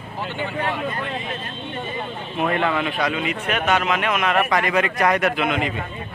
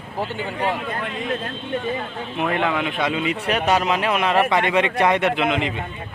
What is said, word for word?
মহিলা মানুষ আলু নিচ্ছে, তার মানে ওনারা পারিবারিক চাহিদার জন্য নিবে।